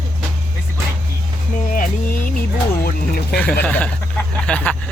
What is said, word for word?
ไม่สิบริกิแม่นี้มีบุญ